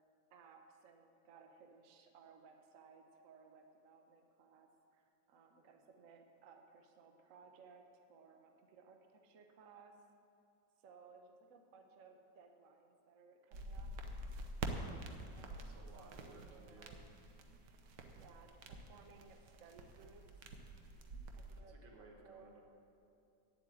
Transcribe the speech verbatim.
apps and got to finish our websites for our web development class. Um, we got to submit a personal project for a computer architecture class. So it's just like a bunch of deadlines that are coming up. Yeah, performing study groups. That's a good way to go.